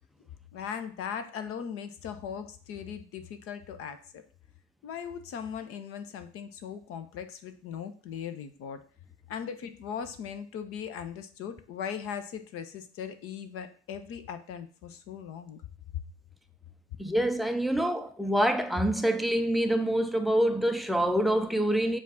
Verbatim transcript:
And that alone makes the Hawks theory difficult to accept. Why would someone invent something so complex with no clear reward? And if it was meant to be understood, why has it resisted even every attempt for so long? Yes, and you know what unsettling me the most about the Shroud of Turin